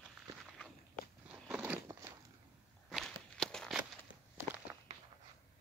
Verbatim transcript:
(no speech)